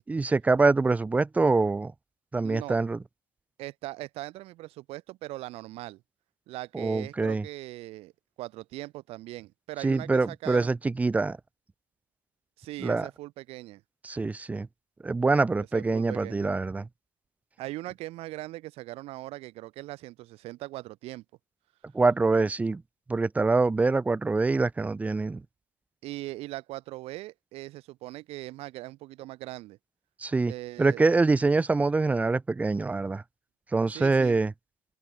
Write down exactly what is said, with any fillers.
y se escapa de tu presupuesto o también está No, en... está, está dentro de mi presupuesto, pero la normal, la que es Ok, creo que cuatro tiempos también. Pero hay sí, una que pero, pero esa es sacaron, chiquita, sí, esa la, es full pequeña, sí, sí, es buena, pero es esa es full pequeña para ti, la pequeña. verdad. Hay una que es más grande que sacaron ahora, que creo que es la ciento sesenta cuatro tiempos. La cuatro B, sí, porque está la dos B, la cuatro B y las que no tienen. Y, y la cuatro B eh, se supone que es más, gra- un poquito más grande. Sí, pero es que Eh, el diseño de esa moto en general es pequeño, la verdad. sí, sí. Entonces,